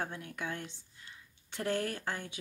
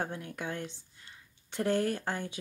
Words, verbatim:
Covenant, guys. Today I